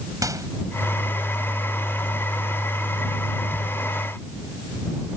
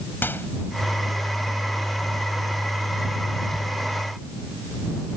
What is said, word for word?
(no speech)